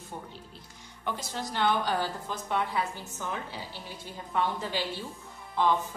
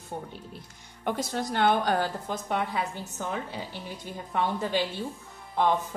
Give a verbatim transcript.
four degrees. Okay students, now uh, the first part has been solved uh, in which we have found the value of